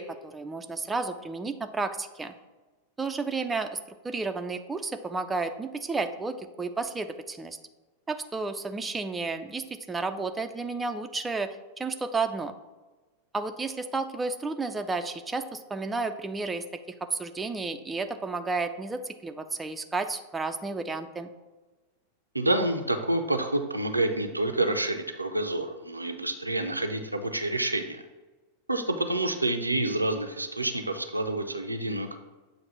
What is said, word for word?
которые можно сразу применить на практике. В то же время структурированные курсы помогают не потерять логику и последовательность. Так что совмещение действительно работает для меня лучше, чем что-то одно. А вот если сталкиваюсь с трудной задачей, часто вспоминаю примеры из таких обсуждений, и это помогает не зацикливаться и искать разные варианты. Да, такой подход помогает не только расширить кругозор, но и быстрее находить рабочее решение. Просто потому, что идеи из разных источников складываются в единую.